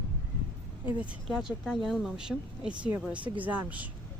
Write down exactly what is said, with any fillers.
Evet, gerçekten yanılmamışım. Esiyor burası, güzelmiş.